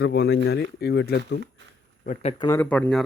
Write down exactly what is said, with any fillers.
പോകുന്നത് കഴിഞ്ഞാൽ ഈ വീട്ടിലെത്തും. വെട്ടക്കിണർ പടിഞ്ഞാറ്